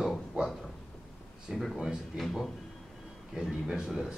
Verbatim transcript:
cuatro, siempre con ese tiempo que es el inverso de la